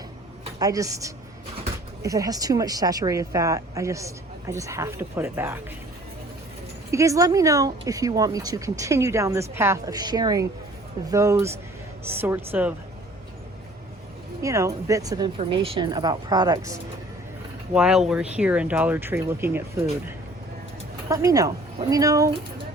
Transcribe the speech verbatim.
I just, if it has too much saturated fat, I just, I just have to put it back. You guys let me know if you want me to continue down this path of sharing those sorts of, you know, bits of information about products while we're here in Dollar Tree looking at food. Let me know. Let me know